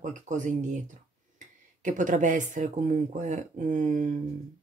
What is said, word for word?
qualche cosa indietro, che potrebbe essere comunque un,